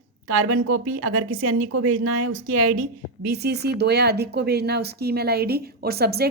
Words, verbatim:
carbon copy अगर किसी अन्य को भेजना है उसकी आईडी, बीसीसी दो या अधिक को भेजना है उसकी ईमेल आईडी, और सब्जेक्ट